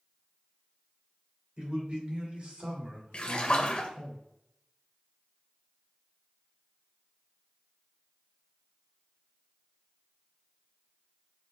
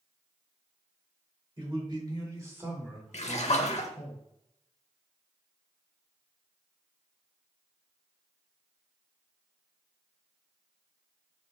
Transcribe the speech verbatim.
It would be nearly summer when we get home.